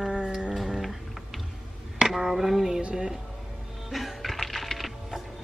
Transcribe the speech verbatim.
tomorrow, but I'm gonna use it.